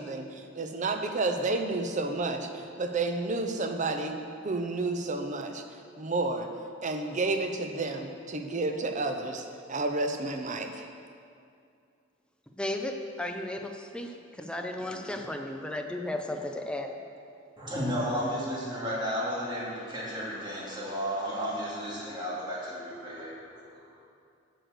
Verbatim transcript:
It's not because they knew so much, but they knew somebody who knew so much more and gave it to them to give to others. I'll rest my mic. David, are you able to speak? Because I didn't want to step on you, but I do have something to add. No, I'm just listening right now. I wasn't able to catch everything, so uh, I'm, I'm just listening. I'll go back to the replay later.